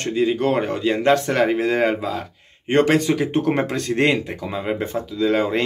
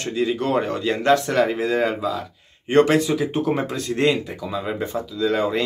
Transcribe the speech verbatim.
di rigore o di andarsela a rivedere al V A R. Io penso che tu come presidente, come avrebbe fatto De Laurentiis,